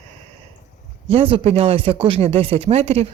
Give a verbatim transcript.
Я зупинялася кожні десять метрів,